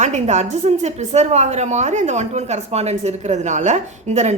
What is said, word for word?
and இந்த adjacency preserve ஆகிற மாதிரி அந்த ஒன் டு ஒன் கரஸ்பாண்டன்ஸ் இருக்கிறதுனால இந்த ரெண்டு